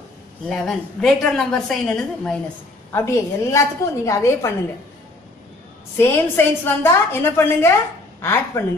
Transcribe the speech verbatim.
Eleven. Greater number sign என்னது minus. அப்படியே எல்லாத்துக்கும் நீங்க அதே பண்ணுங்க. சேம் சைன்ஸ் வந்தா என்ன பண்ணுங்க, ஆட் பண்ணுங்க.